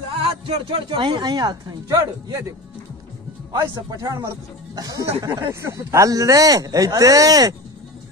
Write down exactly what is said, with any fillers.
हाथ जोड़ छोड़ छोड़ अहीं हाथ जोड़ ये देखो ऐसा पठान मर हल रे ऐते